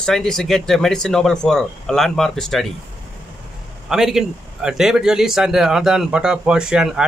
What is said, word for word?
Scientists get the medicine Nobel for a landmark study. American uh, David Jolis and uh, Anand Bhattacharya